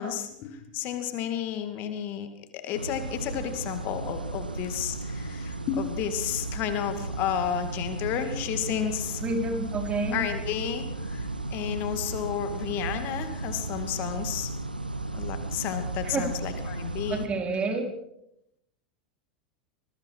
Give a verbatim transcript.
since many many it's a it's a good example of, of this of this kind of uh, gender. She sings Rhythm, okay. R and B, and also Rihanna has some songs like sound that sounds like R and B. Okay.